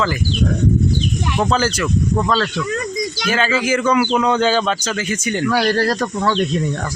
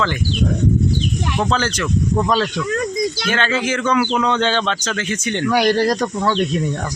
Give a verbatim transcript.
কপালে কপালের চোখ কপালের চোখ এর আগে কি এরকম কোনো জায়গায় বাচ্চা দেখেছিলেন? না, এর আগে তো কোথাও দেখিনি।